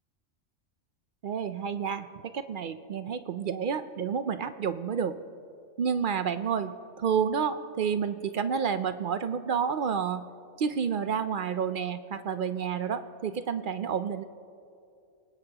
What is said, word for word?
Ê, hay nha, cái cách này nghe thấy cũng dễ á, để mai mốt mình áp dụng mới được. Nhưng mà bạn ơi, thường đó thì mình chỉ cảm thấy là mệt mỏi trong lúc đó thôi à, chứ khi mà ra ngoài rồi nè, hoặc là về nhà rồi đó thì cái tâm trạng nó ổn định